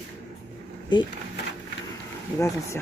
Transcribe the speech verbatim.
Et il va avancer.